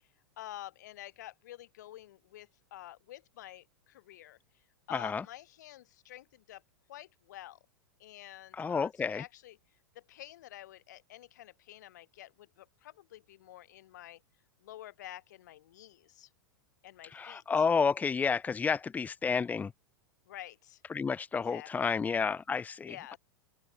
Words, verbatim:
um, and I got really going with uh, with my career, uh, Uh-huh. my hands strengthened up quite well, and Oh, uh, so okay. actually, the pain that I would a- any kind of pain I might get would b- probably be more in my lower back and my knees and my feet. Oh, okay, yeah, because you have to be standing Right. pretty much the whole Exactly. time. Yeah, I see. Yeah.